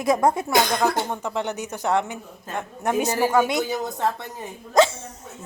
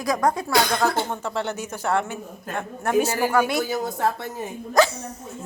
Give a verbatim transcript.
Bakit maaga ka pumunta pala dito sa amin? Na, na-miss mo kami? Inarinig ko yung usapan nyo eh.